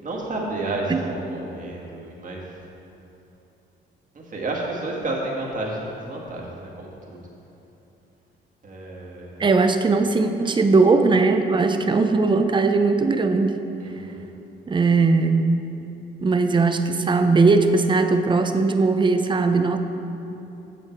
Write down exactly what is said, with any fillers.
Não saber, ah, isso é ruim, ruim, mas. Não sei, eu acho que os dois casos têm vantagens e desvantagens, né? Como tudo. É... É, eu acho que não sentir dor, né? Eu acho que é uma vantagem muito grande. Uhum. É, mas eu acho que saber, tipo assim, ah, tô próximo de morrer, sabe? Não,